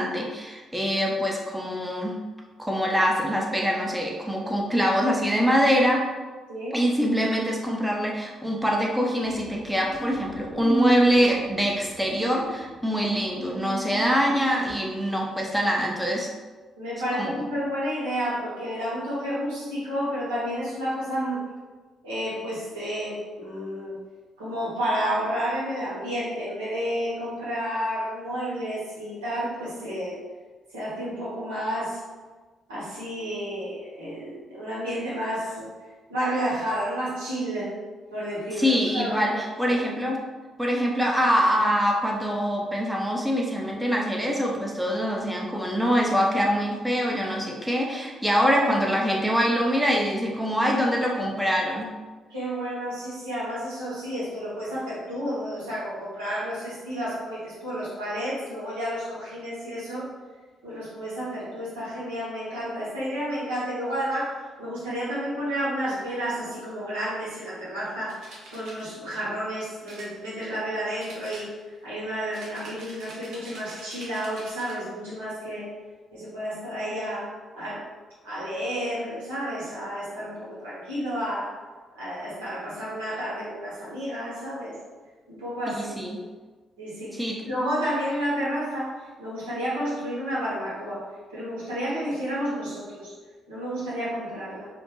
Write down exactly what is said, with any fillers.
eh, pues con, como las, las pegan, no sé, como con clavos así de madera. Y simplemente es comprarle un par de cojines y te queda, por ejemplo, un mueble de exterior muy lindo, no se daña y no cuesta nada. Entonces me parece como... súper buena idea porque le da un toque rústico, pero también es una cosa eh, pues eh, como para ahorrar en el ambiente. En vez de comprar muebles y tal, pues eh, se hace un poco más así, eh, un ambiente más más relajado, más chill, por decirlo. Sí, igual, por ejemplo, por ejemplo a, a, cuando pensamos inicialmente en hacer eso, pues todos nos decían como, no, eso va a quedar muy feo, yo no sé qué, y ahora cuando la gente va y lo mira y dice como, ay, ¿dónde lo compraron? Qué bueno, sí, sí, además eso sí, esto lo puedes hacer tú, ¿no? O sea, con comprar los estilos, como dices tú, los palets, luego ya los cojines y eso, pues los puedes hacer tú, está genial, me encanta, esta idea me encanta, y luego además me gustaría también poner algunas velas así como grandes en la terraza, con unos jarrones donde metes la vela dentro y hay una iluminación mucho más chida, ¿sabes? Mucho más que, que se pueda estar ahí a, a, a leer, ¿sabes? A estar un poco tranquilo, a, a, estar, a pasar una tarde con unas amigas, ¿sabes? Un poco así. Sí, sí. Sí, sí. Luego también en la terraza me gustaría construir una barbacoa, pero me gustaría que lo hiciéramos nosotros. No me gustaría comprarla.